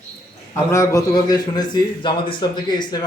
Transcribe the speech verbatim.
আমরা গতকালকে শুনেছি জামাত ইসলাম থেকে ইসলামী